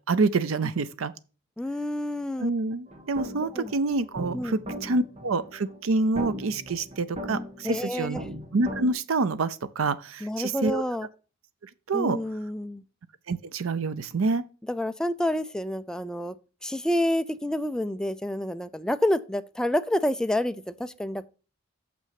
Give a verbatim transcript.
歩いてるじゃないですか。うーん。うん、でもその時にこう、うん。ふちゃんと腹筋を意識してとか、え背筋をおえ。腹の下を伸ばすとか、なるほ姿勢をど。するうと、ーん。なんか全然違うようですね。だからちゃんとあれですよね、なんかあの、姿勢的な部分で、じゃあなんかなんか楽なだた楽な体勢で歩いてたら確かにら